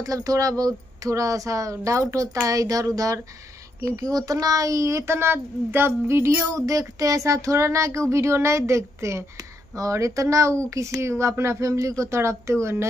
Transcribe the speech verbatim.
मतलब थोड़ा बहुत थोड़ा सा डाउट होता है इधर उधर, क्योंकि उतना इतना जब वीडियो देखते हैं ऐसा थोड़ा ना कि वो वीडियो नहीं देखते हैं, और इतना वो किसी अपना फैमिली को तड़पते हुए नहीं